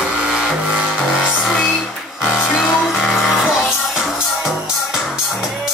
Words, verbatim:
(no speech)